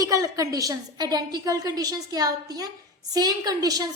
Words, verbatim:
Identical conditions, identical conditions क्या होती हैं? Same conditions